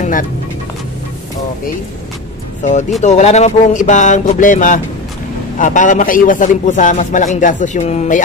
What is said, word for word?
Nut. Okay. So dito wala naman pong ibang problema. Uh, para makaiwas na rin po sa mas malaking gastos yung may